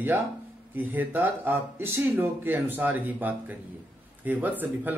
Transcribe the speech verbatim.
कि हेतात आप इसी लोक के अनुसार ही बात करिए। हे वत्स विफल